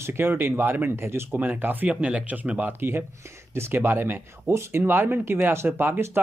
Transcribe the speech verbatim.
security environment है, जिसको मैंने काफ़ी अपने लेक्चर्स में बात की है, जिसके बारे में, उस इन्वायरमेंट की वजह से पाकिस्तान